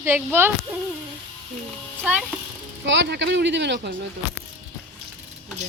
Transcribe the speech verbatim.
দেখবো ঢাকা উড়িয়ে দেবেন ওখানে নয়তো